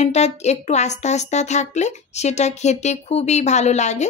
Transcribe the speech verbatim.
এটা একটু আস্তে আস্তে থাকলে সেটা খেতে খুবই ভালো লাগে।